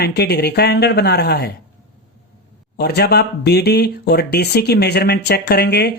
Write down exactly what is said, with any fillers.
Ninety degree का angle बना रहा है। और जब आप बी डी और डी सी की मेजरमेंट चेक करेंगे